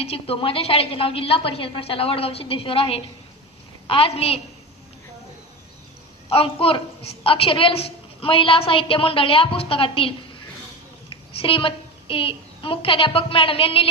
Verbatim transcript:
शिकतो। माझ्या शाळेचे नाव जिल्हा परिषद प्रशाला वडगाव सिद्धेश्वर आहे। आज मी अंकुर अक्षरवेल महिला साहित्य मंडळ या पुस्तकातील श्रीमती मुख्याध्यापक मॅडम यांनी